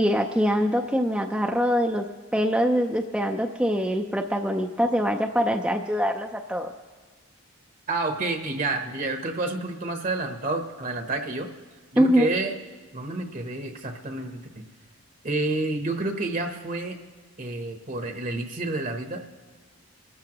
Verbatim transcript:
Y aquí ando que me agarro de los pelos esperando que el protagonista se vaya para allá a ayudarlos a todos. Ah, ok, ok, ya, ya, yo creo que vas un poquito más adelantado, adelantada que yo. Yo me Ujú. quedé, ¿dónde me quedé exactamente? Eh, yo creo que ya fue eh, por el elixir de la vida.